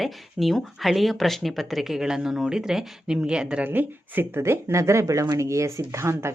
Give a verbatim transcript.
ನೀವು ಹಳೆಯ ಪ್ರಶ್ನೆ ಪತ್ರಿಕೆಗಳನ್ನು ನೋಡಿದರೆ ನಿಮಗೆ ಅದರಲ್ಲಿ ಸಿಗ್ತದೆ. ನಗರ ಬೆಳವಣಿಗೆಯ ಸಿದ್ಧಾಂತ